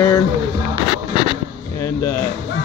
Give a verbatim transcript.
And uh,